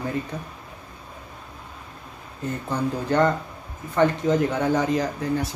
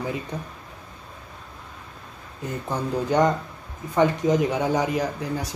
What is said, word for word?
América. Eh, cuando ya Falque iba a llegar al área de Nacional,